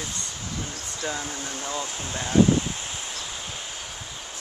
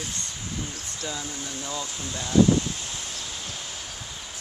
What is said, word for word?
It's when it's done, and then they'll all come back.